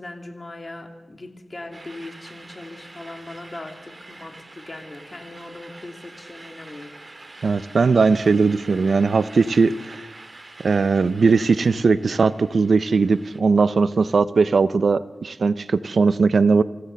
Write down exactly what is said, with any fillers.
Sen Cuma'ya git gel değil için çalış falan bana da artık mantıklı gelmiyor. Kendini orada mutlu hissedeceğine inanıyorum. Evet, ben de aynı şeyleri düşünüyorum. Yani hafta içi e, birisi için sürekli saat dokuzda işe gidip ondan sonrasında saat beş altıda işten çıkıp sonrasında kendine